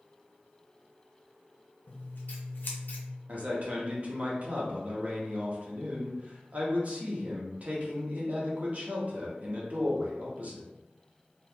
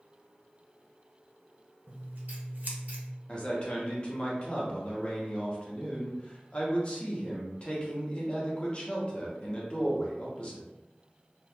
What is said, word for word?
As I turned into my club on a rainy afternoon, I would see him taking inadequate shelter in a doorway opposite.